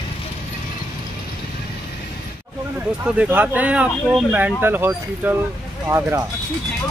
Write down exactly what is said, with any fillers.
तो दोस्तों दिखाते हैं आपको मेंटल हॉस्पिटल आगरा।